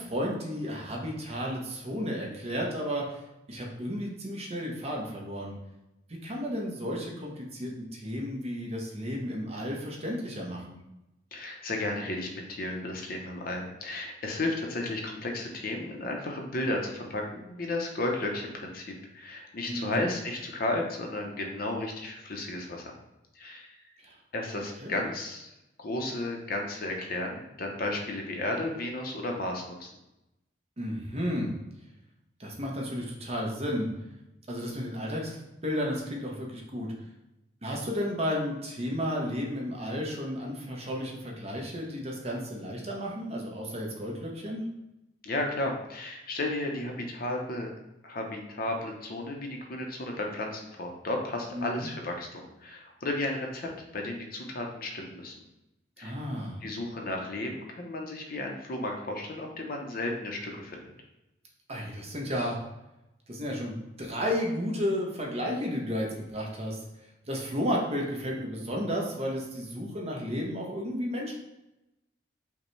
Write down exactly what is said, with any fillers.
Freund die habitale Zone erklärt, aber ich habe irgendwie ziemlich schnell den Faden verloren. Wie kann man denn solche komplizierten Themen wie das Leben im All verständlicher machen? Sehr gerne rede ich mit dir über das Leben im All. Es hilft tatsächlich, komplexe Themen in einfache Bilder zu verpacken, wie das Goldlöckchen-Prinzip. Nicht zu Mhm. heiß, nicht zu kalt, sondern genau richtig für flüssiges Wasser. Erst das Okay. ganz große Ganze erklären, dann Beispiele wie Erde, Venus oder Mars nutzen. Mhm. Das macht natürlich total Sinn. Also das mit den Alltagsbildern, das klingt auch wirklich gut. Hast du denn beim Thema Leben im All schon anschauliche Vergleiche, die das Ganze leichter machen? Also außer jetzt Goldlöckchen? Ja, klar. Stell dir die habitable, habitable Zone wie die grüne Zone bei Pflanzen vor. Dort passt alles Mhm. für Wachstum. Oder wie ein Rezept, bei dem die Zutaten stimmen müssen. Die Ah. Suche nach Leben kann man sich wie einen Flohmarkt vorstellen, auf dem man seltene Stücke findet. Ei, das sind ja das sind ja schon drei gute Vergleiche, die du da jetzt gebracht hast. Das Flohmarktbild gefällt mir besonders, weil es die Suche nach Leben auch irgendwie menschlich